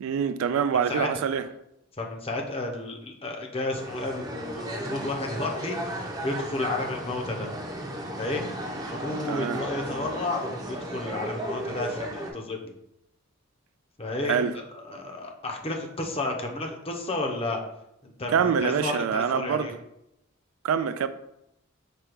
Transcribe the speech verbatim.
امم تمام، وبعد كده حصل فساعتها ايه؟ فمن ساعتها ال- جاء اسمه المفروض واحد ضحي يدخل عالم الموتى ده. فايه فابوه تمام. يت- يتبرع بانه يدخل عالم الموتى ده عشان ينتظر له. فايه حلو. انت احكي لك القصه، اكمل لك القصه ولا انت كمل يا عايز تروح باشا، انا تتاثر يعني؟ برضو. كمل كمل.